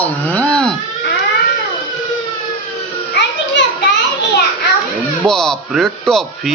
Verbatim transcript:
बापरे टॉफी